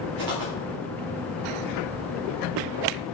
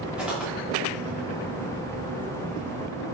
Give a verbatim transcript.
(no speech)